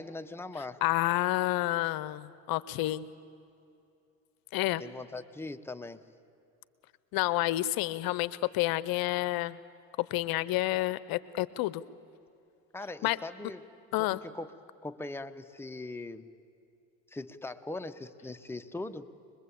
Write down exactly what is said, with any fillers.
na Dinamarca. Ah, ok. É. Tem vontade de ir também. Não, aí sim, realmente Copenhague é. Copenhague é, é, é tudo. Cara, Mas... e sabe ah. como que Copenhague se, se destacou nesse, nesse estudo?